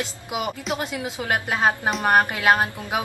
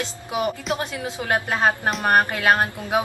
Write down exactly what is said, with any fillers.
ko. Dito ko sinusulat lahat ng mga kailangan kong gawin.